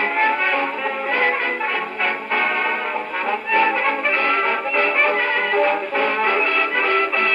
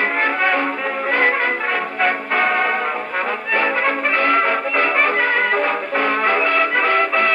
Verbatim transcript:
(no speech)